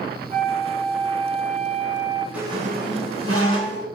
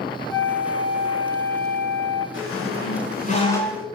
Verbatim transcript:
(no speech)